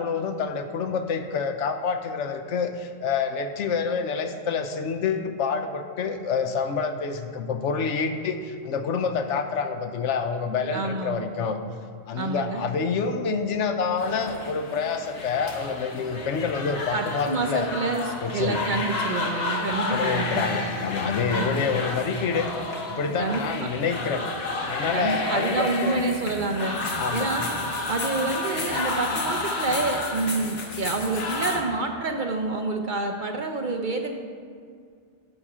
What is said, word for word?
முழுவதும் தன்னுடைய குடும்பத்தை காப்பாற்றுகிறதற்கு நெற்றி வேர்வை நிலத்துல சிந்து பாடுபட்டு சம்பளத்தை பொருள் ஈட்டி அந்த குடும்பத்தை காக்குறாங்க பாத்தீங்களா, அவங்க பலன் இருக்கிற வரைக்கும். அந்த அதையும் மிஞ்சினதான ஒரு பிரயாசத்தை அவங்க பெண்கள் வந்து அது என்னுடைய ஒரு மதிப்பீடு, இப்படித்தான் நான் நினைக்கிறேன். அதனால அதுதான் உண்மையிலே சொல்லலாங்க. அது வந்து இந்த பத்து மாசத்துல அவங்களுக்கு இல்லாத மாற்றங்களும் அவங்களுக்கு படுற ஒரு வேத